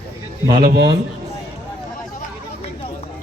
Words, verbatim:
ভালো বল।